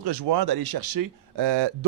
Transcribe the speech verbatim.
joueurs d'aller chercher euh,